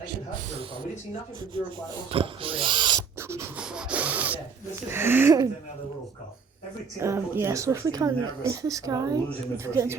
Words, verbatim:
We didn't see nothing from Uruguay or South Korea. Um, yeah, so if we can, if this guy, if we get into